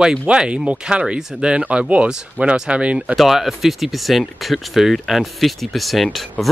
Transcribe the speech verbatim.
weigh way more calories than I was when I was having a diet of fifty percent cooked food and fifty percent of